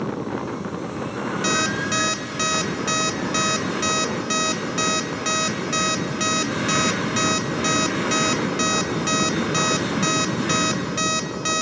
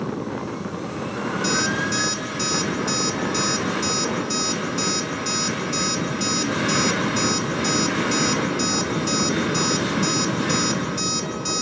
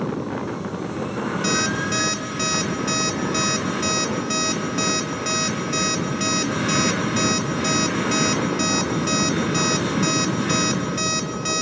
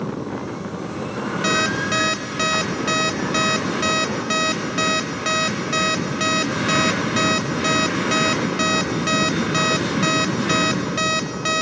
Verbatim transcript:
(no speech)